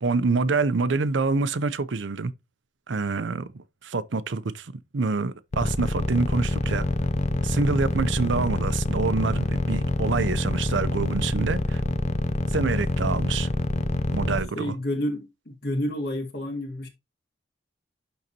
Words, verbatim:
O model modelin dağılmasına çok üzüldüm. Ee, Fatma Turgut mu aslında Fa- demin konuştuk ya, single yapmak için dağılmadı aslında. Onlar bir olay yaşamışlar grubun içinde. İstemeyerek dağılmış model Şey grubu. gönül gönül olayı falan gibi bir şey.